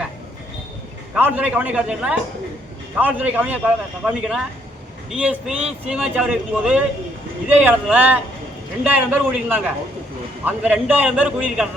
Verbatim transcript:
காவல்துறை கவனிக்கிறதுனா காவல்துறை கவனி கவனிக்கணும். டிஎஸ்பி சீமாச்சாரி இருக்கும்போது இதே இடத்துல ரெண்டாயிரம் பேர் கூடியிருந்தாங்க. அந்த ரெண்டாயிரம் பேர் கூடியிருக்காங்க.